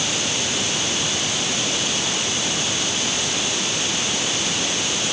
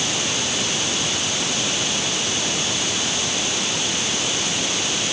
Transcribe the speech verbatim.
(no speech)